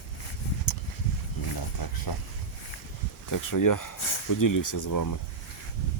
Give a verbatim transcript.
Так що, так що я поділюся з вами.